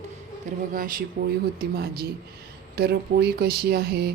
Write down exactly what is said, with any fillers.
तर बघा अशी पोळी होती माझी. तर पोळी कशी आहे